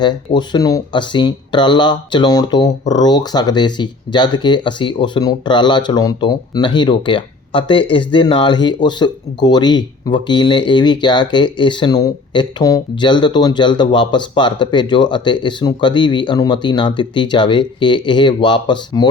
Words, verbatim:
ਹੈ ਉਸ ਨੂੰ ਅਸੀਂ ਟਰਾਲਾ ਚਲਾਉਣ ਤੋਂ ਰੋਕ ਸਕਦੇ ਸੀ, ਜਦ ਕਿ ਅਸੀਂ ਉਸ ਨੂੰ ਟਰਾਲਾ ਚਲਾਉਣ ਤੋਂ ਨਹੀਂ ਰੋਕਿਆ। ਅਤੇ ਇਸ ਦੇ ਨਾਲ ਹੀ ਉਸ ਗੋਰੀ ਵਕੀਲ ਨੇ ਇਹ ਵੀ ਕਿਹਾ ਕਿ ਇਸ ਨੂੰ ਇੱਥੋਂ ਜਲਦ ਤੋਂ ਜਲਦ ਵਾਪਸ ਭਾਰਤ ਭੇਜੋ ਅਤੇ ਇਸ ਨੂੰ ਕਦੀ ਵੀ ਅਨੁਮਤੀ ਨਾ ਦਿੱਤੀ ਜਾਵੇ ਕਿ ਇਹ ਵਾਪਸ